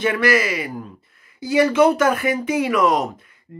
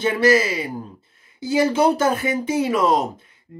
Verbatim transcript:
Germain. Y el GOAT argentino,